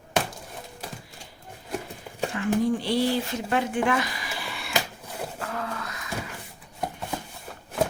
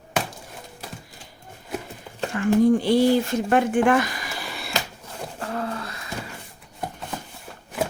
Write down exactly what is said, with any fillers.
عاملين ايه في البرد ده؟ اه